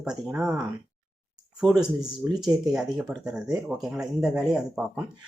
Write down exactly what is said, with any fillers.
பார்த்திங்கன்னா ஃபோட்டோசிந்தசிஸ் ஒளிச்சேர்க்கையை அதிகப்படுத்துறது ஓகேங்களா, இந்த வேலையை அது பார்க்கும்.